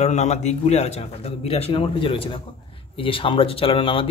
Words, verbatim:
নানা দিকগুলি আলোচনা করে। দেখো বিরাশি নম্বর পেজে রয়েছে, দেখো এই যে সাম্রাজ্য চালানোর নানা দিক।